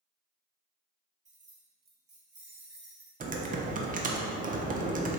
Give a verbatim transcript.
(no speech)